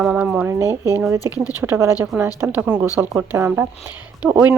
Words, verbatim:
আমার মনে নেই। এই নদীতে কিন্তু ছোটোবেলা যখন আসতাম তখন গোসল করতাম আমরা। তো ওই